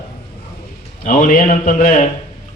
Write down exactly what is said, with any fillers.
ಅವನೇನಂತಂದರೆ